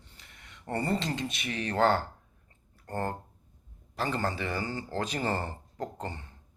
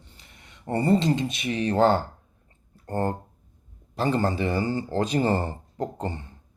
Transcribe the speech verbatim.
어, 묵인 김치와 어, 방금 만든 오징어 볶음